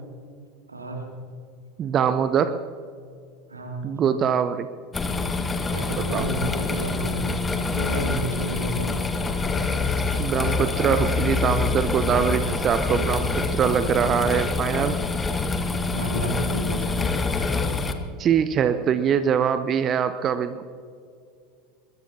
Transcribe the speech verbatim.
दामोदर, गोदावरी। ब्रह्मपुत्र, हुगली, दामोदर, गोदावरी से आपको ब्रह्मपुत्र लग रहा है फाइनल। ठीक है, तो ये जवाब भी है आपका बिल्कुल